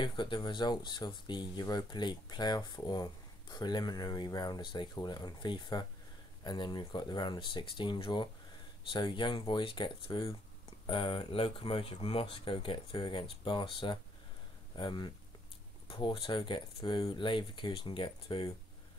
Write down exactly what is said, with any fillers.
We've got the results of the Europa League playoff, or preliminary round as they call it on FIFA, and then we've got the round of sixteen draw. So Young Boys get through, uh, Lokomotiv Moscow get through against Barca, um, Porto get through, Leverkusen get through,